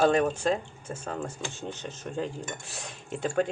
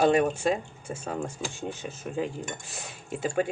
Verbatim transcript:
Але оце, це саме смачніше, що я їла. І тепер